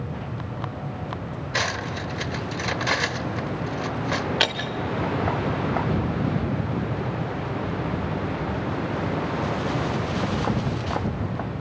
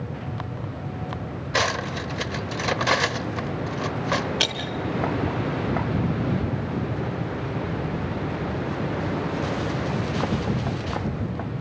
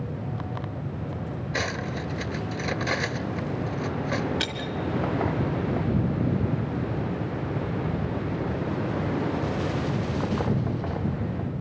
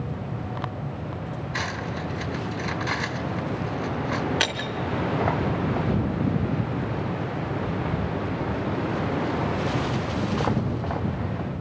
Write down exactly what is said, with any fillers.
(no speech)